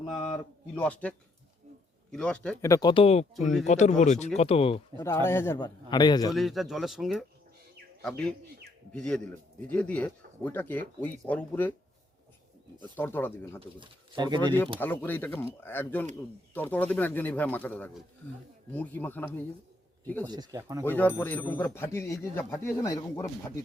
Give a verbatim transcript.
আপনার kilo আস্টেক kilo আস্টেক এটা কত কত বরজ কত এটা আড়াই হাজার বার আড়াই হাজার চল্লিশ লিটার জলের সঙ্গে আপনি ভিজিয়ে দিলেন, ভিজিয়ে দিয়ে ওইটাকে ওই ওর উপরে তরতড়া দিবেন হাতে করে, তরতড়া দিয়ে ভালো করে এটাকে একজন তরতড়া দিবেন, একজন এইভাবে মাখাতে থাকবে, মুরগি মাখানা হয়ে যাবে। ঠিক আছে, হয়ে যাওয়ার পরে এরকম করে ভাটি, এই যে যা ভাটি আছে না, এরকম করে ভাটি